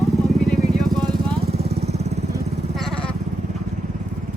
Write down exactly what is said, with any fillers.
મમ્મીને વિડીયો કોલમાં